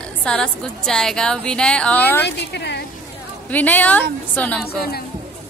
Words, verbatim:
सारा कुछ जाएगा विनय और विनय और सोनम को।